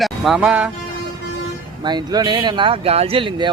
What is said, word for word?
మామ మా ఇంట్లోనే నిన్న గాలి చెల్లింది